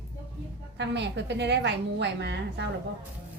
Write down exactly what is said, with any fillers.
ทางแม่เพิ่นเป็นได้ไหวหมูไหวมาเศร้าหรือเปล่า